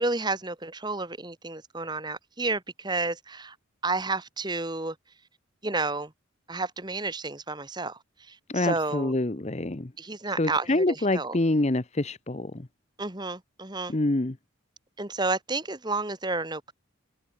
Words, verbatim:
really has no control over anything that's going on out here because I have to, you know, I have to manage things by myself. So Absolutely. he's not So it's out here kind to of like help. being in a fishbowl. Mhm, mhm. Mm. And so I think as long as there are no